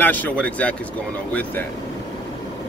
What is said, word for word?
Not sure what exactly is going on with that.